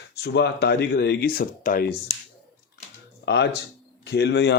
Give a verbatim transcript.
सुबह तारीख रहेगी सत्ताईस। आज खेल में यहाँ